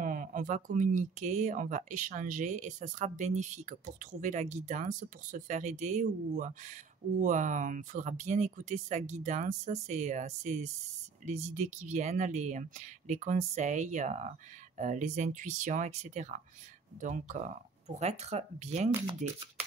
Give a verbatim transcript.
on, on va communiquer, on va échanger et ça sera bénéfique pour trouver la guidance, pour se faire aider ou il euh, faudra bien écouter sa guidance, c'est, c'est, c'est les idées qui viennent, les, les conseils, euh, euh, les intuitions, et cetera. Donc, euh, pour être bien guidé.